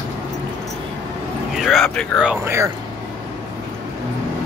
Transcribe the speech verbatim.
You dropped it, girl. Here.